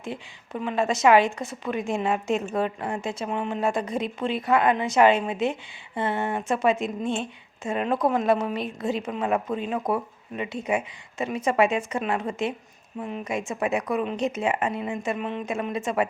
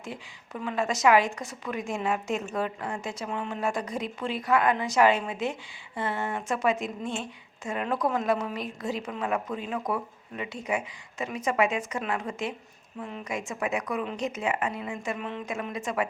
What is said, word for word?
ते पण म्हणलं आता शाळेत कसं पुरी देणार तेलकट, त्याच्यामुळं म्हणलं आता घरी पुरी खा आणि शाळेमध्ये चपाती ने. तर नको म्हणला मम्मी घरी पण मला पुरी नको. म्हणलं ठीक आहे. तर मी चपात्याच करणार होते. मग काही चपात्या करून घेतल्या आणि नंतर मग त्याला म्हणलं चपाती